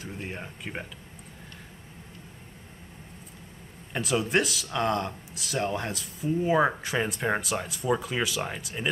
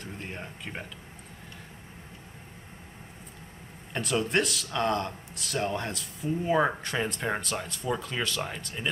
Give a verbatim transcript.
through the uh, cuvette. And so this uh, cell has four transparent sides, four clear sides, and